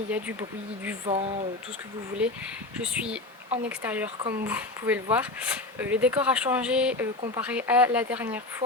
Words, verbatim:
Il y a du bruit, du vent, euh, tout ce que vous voulez. Je suis en extérieur comme vous pouvez le voir. Euh, le décor a changé euh, comparé à la dernière fois.